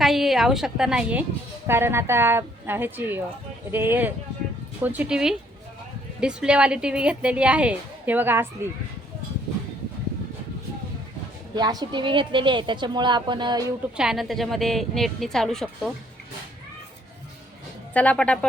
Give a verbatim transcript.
काही आवश्यकता नाही आहे, कारण आता ह्याची रे कोणची टी व्ही डिस्प्लेवाली टी व्ही घेतलेली आहे. हे बघा असली ही अशी टी व्ही घेतलेली आहे, त्याच्यामुळं आपण यूट्यूब चॅनल त्याच्यामध्ये नेटनी चालू शकतो. चला पटापट